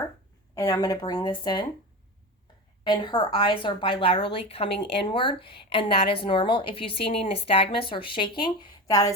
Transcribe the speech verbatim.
and I'm going to bring this in. And her eyes are bilaterally coming inward, and that is normal. If you see any nystagmus or shaking, that is